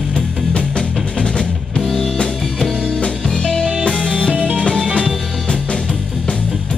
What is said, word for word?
(no speech)